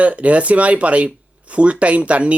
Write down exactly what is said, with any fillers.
രഹസ്യമായി പറയും, full time തണ്ണി